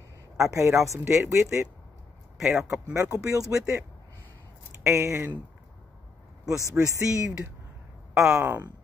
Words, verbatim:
I paid off some debt with it, paid off a couple medical bills with it, and was received um,